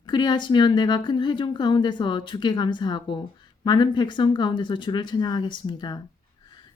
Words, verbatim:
그리하시면 내가 큰 회중 가운데서 주께 감사하고 많은 백성 가운데서 주를 찬양하겠습니다.